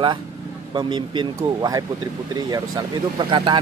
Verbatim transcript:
pemimpinku, wahai putri-putri Yerusalem. Itu perkataan